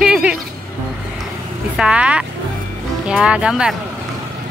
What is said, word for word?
Bisa? Ya, gambar.